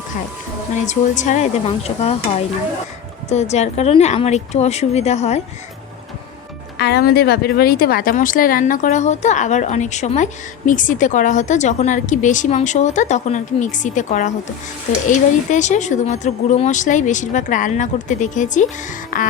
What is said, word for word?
খায়, মানে ঝোল ছাড়া এদের মাংস খাওয়া হয় না। তো যার কারণে আমার একটু অসুবিধা হয়। আর আমাদের বাপের বাড়িতে বাটা মশলায় রান্না করা হতো, আবার অনেক সময় মিক্সিতে করা হতো। যখন আর কি বেশি মাংস হতো তখন আর কি মিক্সিতে করা হতো। তো এই বাড়িতে এসে শুধুমাত্র গুঁড়ো মশলাই বেশিরভাগ রান্না করতে দেখেছি।